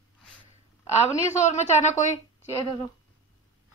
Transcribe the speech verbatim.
अब नहीं शोर मचाना कोई, चाहिए दे दो।